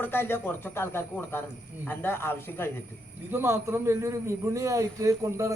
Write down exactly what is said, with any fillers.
കൊടുക്കാനില്ല, കുറച്ചൊക്കെ ആൾക്കാർക്ക് കൊടുക്കാറുണ്ട്. എന്റെ ആവശ്യം കഴിഞ്ഞിട്ട്. ഇത് മാത്രം വലിയൊരു വിപണിയായിട്ട് കൊണ്ടുനട